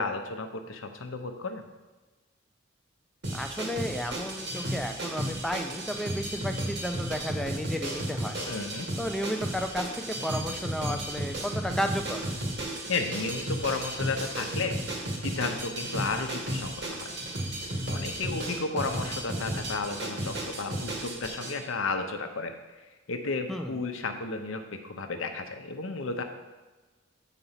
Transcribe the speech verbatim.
আলোচনা করতে স্বচ্ছন্দ বোধ করেন? আসলে এমন কাউকে এখনো আমি পাইনি। তবে বেশিরভাগ সিদ্ধান্ত দেখা যায় নিজেরই নিতে হয়। হুম। তো নিয়মিত কারো কাছ থেকে পরামর্শ নেওয়া আসলে কতটা কার্যকর? হ্যাঁ, নিয়মিত পরামর্শদাতা থাকলে সিদ্ধান্ত কিন্তু আরো যুক্তিসঙ্গত হয়। অনেকে অভিজ্ঞ পরামর্শদাতা তারপর আলোচনা চক্র বা উদ্যোক্তার সঙ্গে একটা আলোচনা করেন। এতে হুম। ভুল সাফল্য নিরপেক্ষভাবে দেখা যায় এবং মূলত